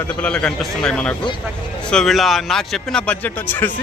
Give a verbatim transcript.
పెద్ద పిల్లలు కనిపిస్తున్నాయి మనకు. సో వీళ్ళ నాకు చెప్పిన బడ్జెట్ వచ్చేసి